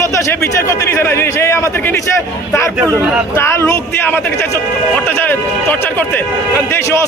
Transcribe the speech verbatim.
সে বিচার করতে নিছে না, সে আমাদেরকে নিচ্ছে তার তার লোক দিয়ে আমাদেরকে চর্চা করতে, কারণ দেশে